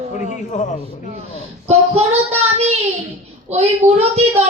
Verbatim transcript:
কখনো তো আমি ওই মূরতি